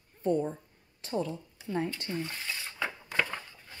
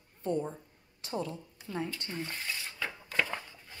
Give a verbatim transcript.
four. Total nineteen.